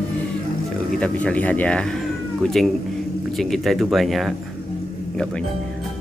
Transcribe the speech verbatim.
So kita bisa lihat ya, kucing kucing kita itu banyak, nggak banyak.